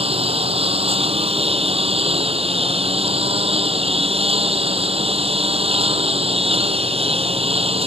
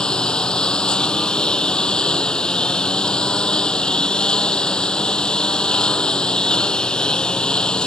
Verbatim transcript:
(no speech)